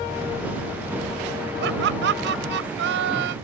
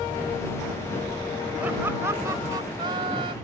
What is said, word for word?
(no speech)